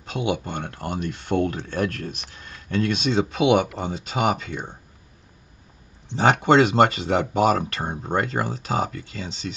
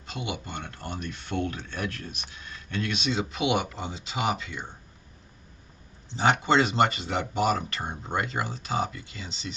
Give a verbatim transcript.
pull-up on it on the folded edges. And you can see the pull-up on the top here. Not quite as much as that bottom turn, but right here on the top you can see